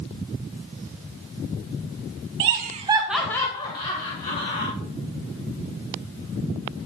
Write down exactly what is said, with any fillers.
(no speech)